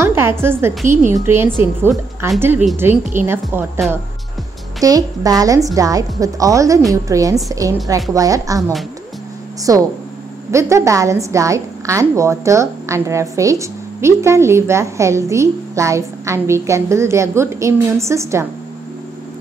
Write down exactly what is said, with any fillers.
We can't access the key nutrients in food until we drink enough water. Take balanced diet with all the nutrients in required amount. So, with the balanced diet and water and refuge, we can live a healthy life and we can build a good immune system.